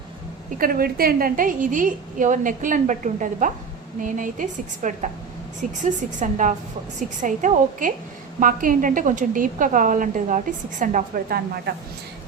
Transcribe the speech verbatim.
ఇక్కడ విడితే ఏంటంటే ఇది ఎవరి నెక్లను బట్టి ఉంటుంది బా. నేనైతే సిక్స్ పెడతా, six six and half six అయితే ఓకే. మా అక్క ఏంటంటే కొంచెం డీప్గా కావాలంటుంది కాబట్టి సిక్స్ అండ్ హాఫ్ పెడతా అనమాట.